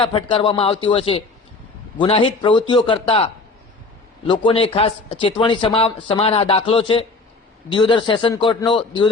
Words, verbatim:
ફટકારવામાં આવતી હોય છે। ગુનાહિત પ્રવૃત્તિઓ કરતા લોકોને ખાસ ચેતવણી સમાન આ દાખલો છે દિયોદર સેશન કોર્ટનો।